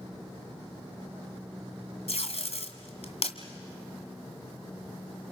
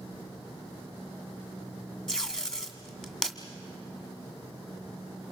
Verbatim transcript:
(no speech)